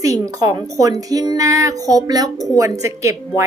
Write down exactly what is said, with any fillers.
สิ่งของคนที่น่าคบแล้วควรจะเก็บไว้